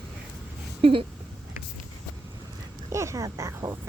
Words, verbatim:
Can't have that whole thing.